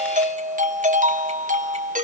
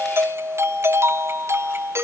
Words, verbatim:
(no speech)